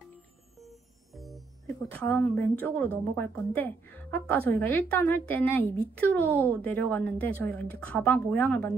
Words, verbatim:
그리고 다음 왼쪽으로 넘어갈 건데 아까 저희가 일 단 할 때는 이 밑으로 내려갔는데 저희가 이제 가방 모양을 만들